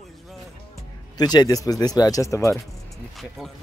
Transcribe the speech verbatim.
Tu ce ai de spus despre această vară?